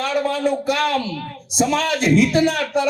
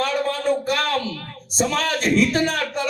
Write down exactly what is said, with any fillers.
વાળવાનું કામ સમાજ હિતના